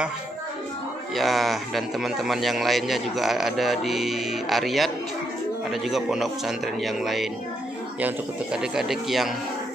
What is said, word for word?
ya, dan teman-teman yang lainnya juga ada di Ariyat, ada juga pondok pesantren yang lain. Ya, untuk adik-adik yang